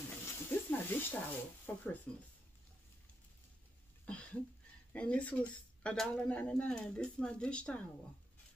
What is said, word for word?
This is my dish towel for Christmas. And this was a dollar ninety-nine. This is my dish towel.